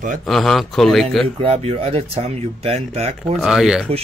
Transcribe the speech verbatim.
butt. Uh huh. Collica. And then you grab your other thumb, you bend backwards, uh, and you yeah. push